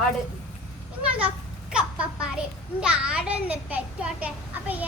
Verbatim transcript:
ആട് നിങ്ങളൊക്കെ പപ്പാരെ എന്റെ ആടെന്ന് പെറ്റോട്ടെ അപ്പൊ